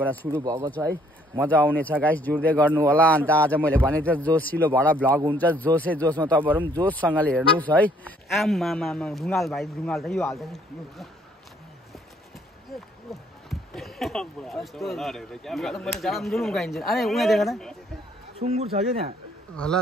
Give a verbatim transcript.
सुरु भएको छ है मजा आउने छ गाइस जुर्दै गर्नु होला अनि आज मैले भनेको जोसिलो भडा भ्लग हुन्छ जोसे जोसमा तपाईहरु पनि जोससँगले हेर्नुस् है आमा मामा ढुङ्गाल भाइ ढुङ्गाल त यो हाल्छ नि कस्तो जाम जुलुम गाइन्छ अरे उहाँ देख न सुँगुर छ के त्यहाँ